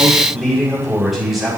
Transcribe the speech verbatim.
leading authorities at